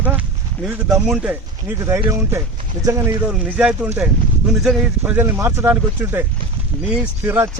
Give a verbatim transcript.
నీకు దమ్ముంటే, నీకు ధైర్యం ఉంటే, నిజంగా నీకు నిజాయితీ ఉంటే, నువ్వు నిజంగా ఈ ప్రజల్ని మార్చడానికి వచ్చి ఉంటే నీ స్థిర